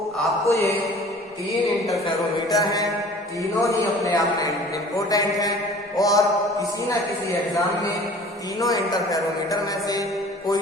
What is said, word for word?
आपको ये तीन इंटरफेरोमीटर हैं, तीनों ही अपने आप में इम्पोर्टेंट हैं और किसी ना किसी एग्जाम में तीनों इंटरफेरोमीटर में से